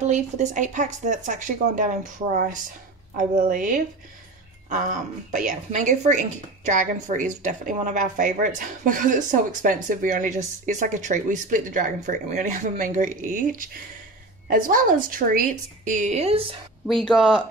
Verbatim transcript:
believe, for this eight pack, so that's actually gone down in price, I believe. Um, but yeah, mango fruit and dragon fruit is definitely one of our favorites because it's so expensive. We only just, it's like a treat. We split the dragon fruit and we only have a mango each. As well as treats is, we got